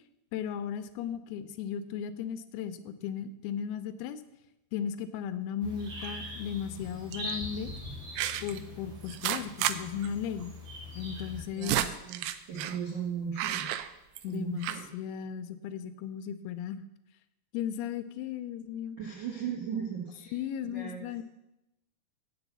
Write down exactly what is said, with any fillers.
Pero ahora es como que si yo, tú ya tienes tres o tienes, tienes más de tres, tienes que pagar una multa demasiado grande por, por, pues, por eso, porque ya es una ley. Entonces, demasiado, eso parece como si fuera, quién sabe qué, Dios mío. Sí, es muy extraño.